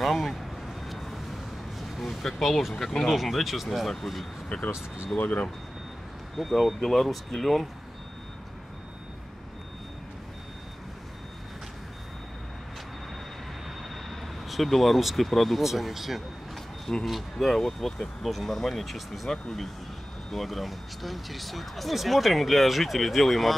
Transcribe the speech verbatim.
Рамы. Ну, как положено, как он да. должен, да, честный да. знак выглядит, как раз таки с голограмм. Ну да, вот белорусский лен. Все белорусская продукция. Вот они все. Угу. Да, вот, вот как должен нормальный честный знак выглядеть с голограммы. Что интересует вас? Ну, ребята? Смотрим для жителей, делаем обзор.